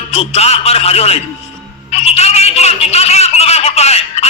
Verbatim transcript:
জোতা একবারে ভারী হলাই দিম জোতা ভাই তোমার জোতা ছাড়া কোনো ব্যাপার নাই